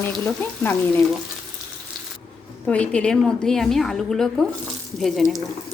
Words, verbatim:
এগুলোকে নামিয়ে নেব। তো এই তেলের মধ্যেই আমি আলুগুলোকেও ভেজে নেব।